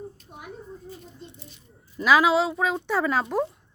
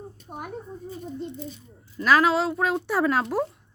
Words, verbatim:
না না ওর উপরে উঠতে হবে না আব্বু।